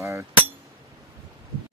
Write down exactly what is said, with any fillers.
Bye.